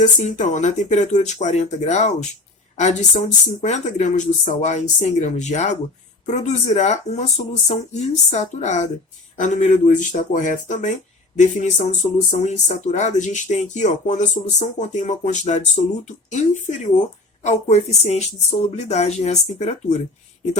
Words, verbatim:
Assim, então, na temperatura de quarenta graus, a adição de cinquenta gramas do sal A em cem gramas de água produzirá uma solução insaturada. A número dois está correta também. Definição de solução insaturada, a gente tem aqui, ó, quando a solução contém uma quantidade de soluto inferior ao coeficiente de solubilidade nessa temperatura. Então,